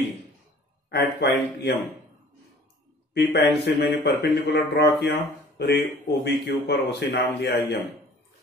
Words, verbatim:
Eight point M, P पे N से मैंने परपेंडिकुलर ड्रॉ किया, रे ओ बी के ऊपर, उसे नाम दिया एम।